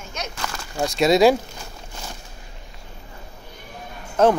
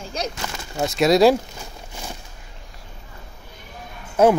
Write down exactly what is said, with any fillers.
There you go. Let's get it in. Oh my.